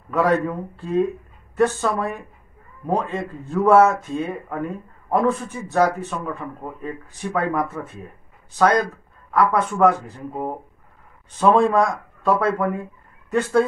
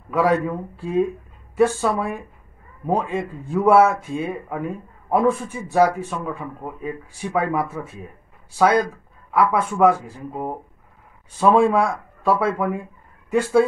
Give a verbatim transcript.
गराइदिउँ कि त्यस समय म एक युवा थिएँ अनि अनुसूचित जाति संगठनको एक सिपाही मात्र थिएँ। सायद आपा सुभाष घिसिङको समयमा तपाई पनि त्यस्तै